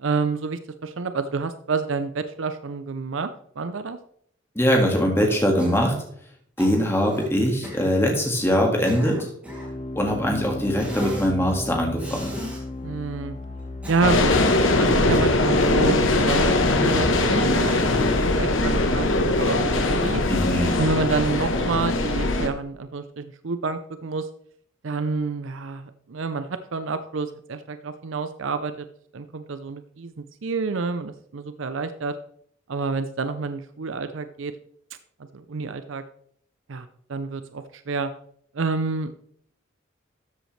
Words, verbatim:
Ähm, so wie ich das verstanden habe, also, du hast quasi deinen Bachelor schon gemacht. Wann war das? Ja, genau, ich habe meinen Bachelor gemacht. Den habe ich, äh, letztes Jahr beendet und habe eigentlich auch direkt dann mit meinem Master angefangen. Hm, ja, also, wie gesagt, ähm, Bachelor ist relativ intensiv. Und Mhm. wenn man dann noch mal die, ja, in Anführungsstrichen Schulbank drücken muss, dann ja, ne, man hat schon 'n Abschluss, hat sehr stark darauf hinausgearbeitet, dann kommt da so 'n Riesenziel, ne? Man ist erst mal super erleichtert. Aber wenn's dann noch mal in den Schulalltag geht, also Unialltag, ja, dann wird's oft schwer. Ähm